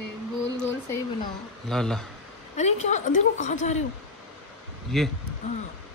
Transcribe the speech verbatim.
गोल गोल सही बनाओ। ला ला। अरे क्या, देखो कहाँ जा रहे हो ये। हाँ